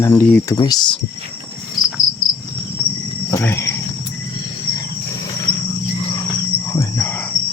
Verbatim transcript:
Nandito guys. Aray. Ano.